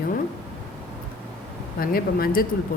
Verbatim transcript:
வாங்க இப்போ மஞ்சத்தூள் போட்டு